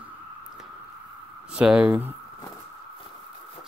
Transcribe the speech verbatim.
So